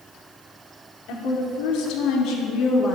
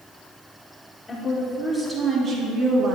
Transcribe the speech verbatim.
And for the first time, she realized